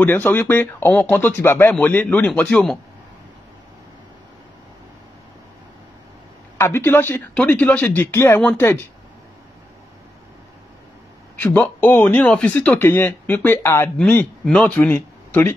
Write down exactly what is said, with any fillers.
ó dẹ̀ ń sọ wípé àwọn kan tó ti bàbá ẹ̀ mọ́lé lórí nǹkan tí ó mọ̀. àbí kí ló ṣe torí kí ló ṣe declare wanted. ṣùgbọ́n o ò níran fi sí tòkè yẹn wípé admin náà tún ni torí